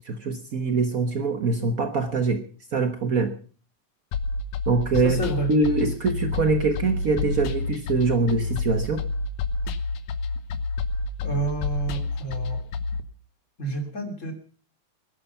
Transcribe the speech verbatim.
surtout si les sentiments ne sont pas partagés. C'est ça le problème. Donc, Ça, euh, c'est vrai. euh, est-ce que tu connais quelqu'un qui a déjà vécu ce genre de situation? Euh, alors, j'ai pas de